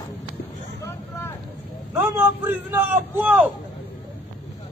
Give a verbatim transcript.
No more prisoner of war.